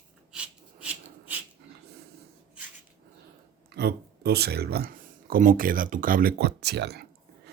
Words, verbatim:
Observa cómo queda tu cable coaxial.